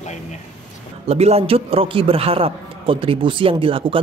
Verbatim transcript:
lainnya. Lebih lanjut, Rocky berharap kontribusi yang dilakukan